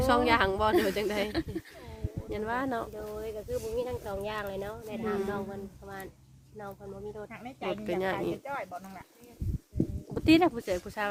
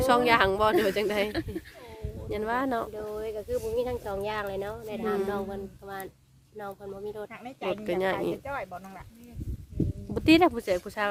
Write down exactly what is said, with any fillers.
สองอย่างบ่ดูจังได๋ยันว่าเนาะโดยก็คือบ่มีทั้งสองอย่างเลยเนาะได้ถามน้องเพิ่นประมาณน้องเพิ่นบ่มีรถรถก็ยากอีกบ่ติดผู้เสียผู้ชาย